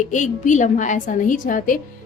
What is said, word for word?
एक भी लम्हा ऐसा नहीं चाहते